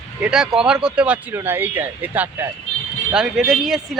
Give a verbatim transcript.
এটা কভার করতে পারছিল না এইটায়, এই তারটায়, তা আমি বেঁধে নিয়ে এসেছিলাম।